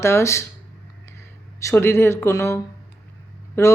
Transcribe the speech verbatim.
বাতাস শরীরের কোনো